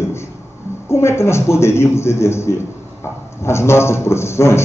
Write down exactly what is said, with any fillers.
Como é que nós poderíamos exercer as nossas profissões